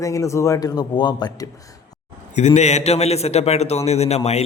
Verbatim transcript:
ഏതെങ്കിലും സുഖമായിട്ടിരുന്ന് പോകാൻ പറ്റും. ഇതിൻ്റെ ഏറ്റവും വലിയ സെറ്റപ്പായിട്ട് തോന്നിയത് ഇതിൻ്റെ മൈലേജ്